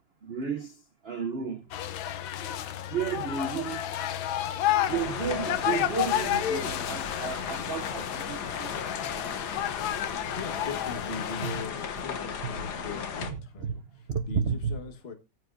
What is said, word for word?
Greece, and Rome, where they use they go they go meditate at advanced activities. Yes, definitely. They were, they were ahead of their time. The Egyptians, for